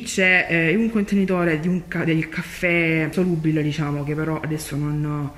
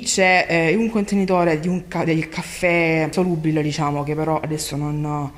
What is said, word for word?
C'è eh, un contenitore di un ca del caffè solubile, diciamo, che però adesso non,